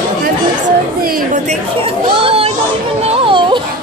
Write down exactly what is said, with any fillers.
Happy birthday. Well, thank you. Oh, I don't even know.